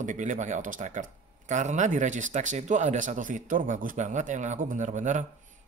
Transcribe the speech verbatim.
lebih pilih pakai auto stacker. Karena di Registax itu ada satu fitur bagus banget yang aku benar-benar